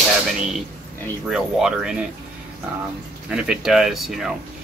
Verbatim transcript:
have any any real water in it. Um, and if it does, you know,